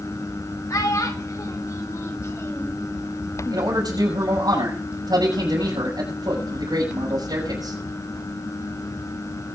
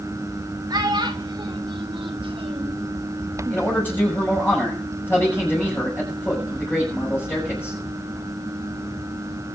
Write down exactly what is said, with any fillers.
I actually need to. In order to do her more honor, Tubby came to meet her at the foot of the great marble staircase.